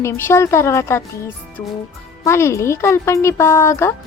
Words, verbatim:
నిమిషాల తర్వాత తీస్తూ మళ్ళీ కలపండి బాగా.